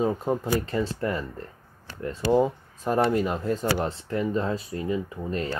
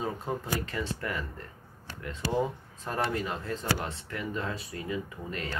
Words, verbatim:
company can spend. 그래서 사람이나 회사가 spend 할 수 있는 돈의 양